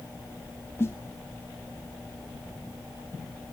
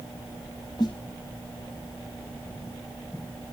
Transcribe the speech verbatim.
(no speech)